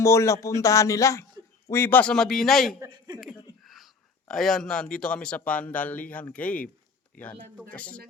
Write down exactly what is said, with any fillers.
mall na puntahan nila. Uiba sa Mabinay. Ayan, nandito kami sa Pandalihan Cave. Ayan.